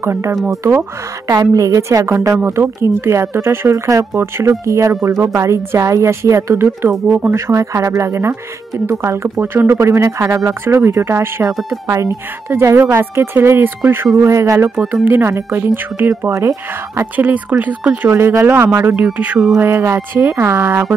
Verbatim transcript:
ঘন্টার মতো টাইম লেগেছে, এক ঘন্টার মতো। কিন্তু এতটা শরীর খারাপ করছিল কি আর বলবো, বাড়ি যাই আসি এত দূর তবুও কোনো সময় খারাপ লাগে না, কিন্তু কালকে প্রচণ্ড পরিমাণে খারাপ লাগছিল, ভিডিওটা আর শেয়ার করতে পারিনি। তো যাই হোক, আজকে ছেলের স্কুল শুরু হয়ে গেল প্রথম দিন অনেক কয়েকদিন ছুটির পরে, আর ছেলে স্কুল স্কুল চলে গেল, আমারও ডিউটি শুরু হয়ে গেছে। এখন